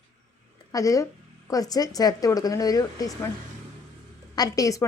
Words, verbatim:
അതിൽ കുറച്ച് ചേർത്ത് കൊടുക്കുന്നുണ്ട്. ഒരു ടീസ്പൂൺ അര ടീസ്പൂൺ